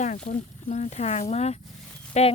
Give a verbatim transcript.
ต่างคนมาทางมาแปลง